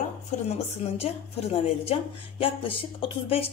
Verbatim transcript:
Fırınım ısınınca fırına vereceğim. Yaklaşık otuz beş